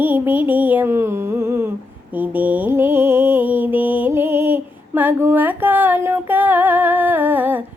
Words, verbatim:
బిడియం ఇదేలే ఇదేలే మగువ కానుక